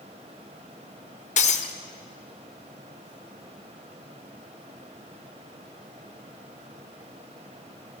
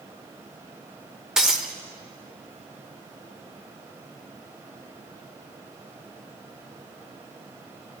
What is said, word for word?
(no speech)